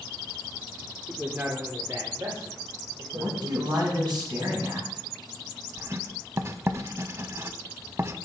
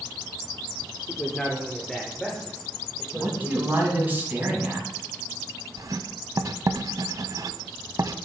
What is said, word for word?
It was not only a bad investment. What do you lie there staring at?